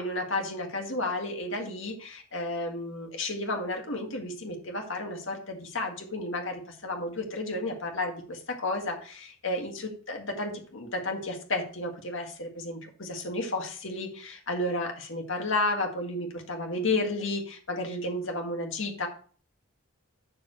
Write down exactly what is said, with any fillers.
in una pagina casuale e da lì, ehm, sceglievamo un argomento e lui si metteva a fare una sorta di saggio, quindi magari passavamo due, tre giorni a parlare di questa cosa, ehm, in su da da tanti pu da tanti aspetti, no, poteva essere per esempio: cosa sono i fossili, allora se ne parlava, poi lui mi portava a vederli, magari organizzavamo una gita.